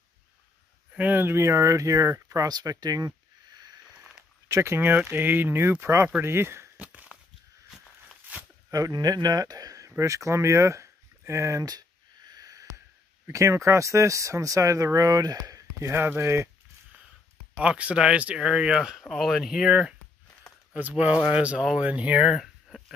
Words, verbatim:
And we are out here prospecting, checking out a new property out in Nitnut, British Columbia, and we came across this on the side of the road. You have a oxidized area all in here, as well as all in here.